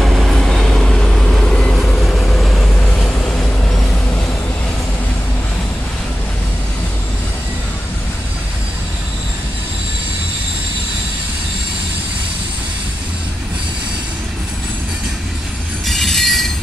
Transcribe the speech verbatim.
(no speech)